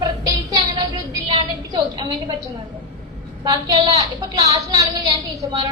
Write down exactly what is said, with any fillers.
പ്രത്യേകിച്ച് അങ്ങനെ ഒരു ഇതില്ലാണ്ട് എനിക്ക് ചോദിക്കാൻ വേണ്ടി പറ്റുന്നത്. ബാക്കിയുള്ള ഇപ്പൊ ക്ലാസ്സിലാണെങ്കിൽ ഞാൻ ടീച്ചർമാരോട്